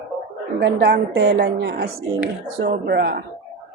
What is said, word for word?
Ganda ang tela niya, as in, sobra.